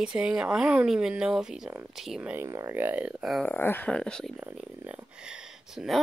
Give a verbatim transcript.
anything. I don't even know if he's on the team anymore, guys. Uh, I honestly don't even know. So now